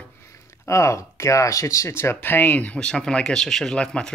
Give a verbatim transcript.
Oh gosh, it's it's a pain with something like this. I should have left my